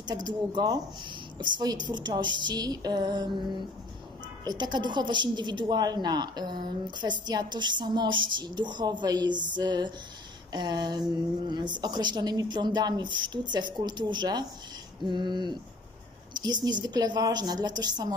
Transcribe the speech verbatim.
tak długo w swojej twórczości. Taka duchowość indywidualna, kwestia tożsamości duchowej z, z określonymi prądami w sztuce, w kulturze jest niezwykle ważna dla tożsamości.